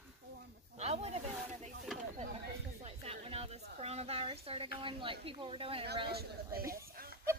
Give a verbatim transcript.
I would have been one of these people that put the Christmas lights out when all this coronavirus started going, like people were doing it. I wish for the best.